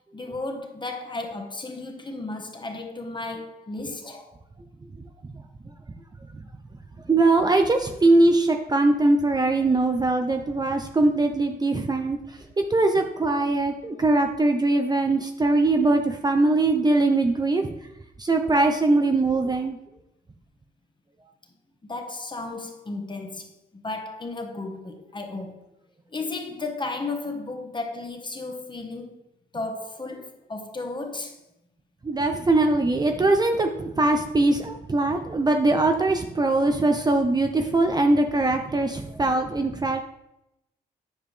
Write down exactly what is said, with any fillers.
devote that I absolutely must add it to my list? Well, I just finished a contemporary novel that was completely different. It was a quiet, character driven story about a family dealing with grief, surprisingly moving. That sounds intense, but in a good way, I hope. Is it the kind of a book that leaves you feeling thoughtful afterwards? Definitely. It wasn't a fast paced plot, but the author's prose was so beautiful and the characters felt entrapped.